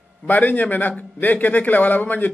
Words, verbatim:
bari nyeme nak de kete kila wala ba manje